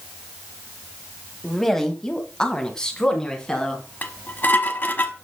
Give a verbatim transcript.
Really, you are an extraordinary fellow.